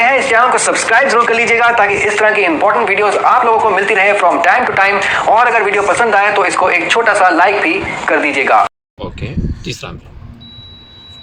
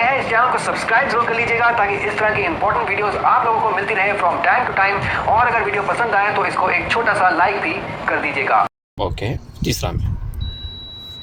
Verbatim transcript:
इस चैनल को सब्सक्राइब जरूर कर लीजिएगा ताकि इस तरह की इंपॉर्टेंट वीडियोस आप लोगों को मिलती रहे फ्रॉम टाइम टू टाइम। और अगर वीडियो पसंद आए तो इसको एक छोटा सा लाइक भी कर दीजिएगा। ओके, तीसरा में